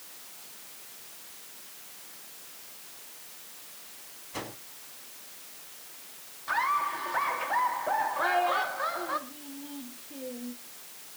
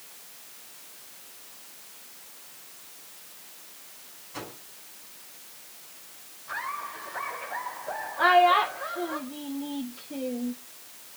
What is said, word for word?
I actually need to